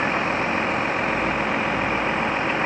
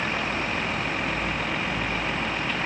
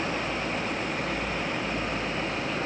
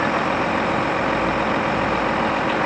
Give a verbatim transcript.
(no speech)